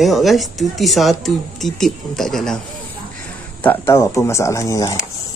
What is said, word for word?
Tengok guys, Tuti satu titik pun tak jalan. Tak tahu apa masalahnya guys.